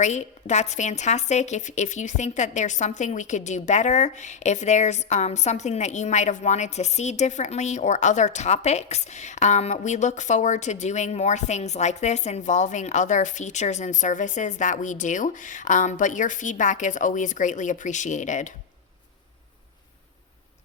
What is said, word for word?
great. That's fantastic. If if you think that there's something we could do better, if there's um, something that you might have wanted to see differently or other topics, um, we look forward to doing more things like this involving other features and services that we do. Um, but your feedback is always greatly appreciated.